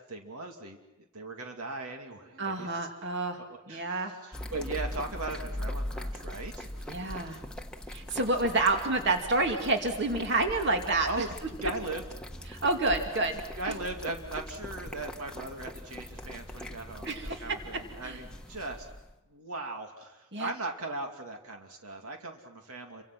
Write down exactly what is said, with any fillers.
thing was they they were gonna die anyway, Uh-huh, uh, so yeah. but, yeah, talk about an adrenaline rush, right? Yeah. So what was the outcome of that story? You can't just leave me hanging like that. Oh, guy lived. Oh, good, good. Guy lived, I'm I'm sure that my brother had to change his pants when he got home, you know, kind of thing. I mean, just wow. Yeah. I'm not cut out for that kinda stuff. I come from a family